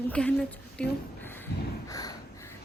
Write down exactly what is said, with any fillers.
कहना चाहती हूँ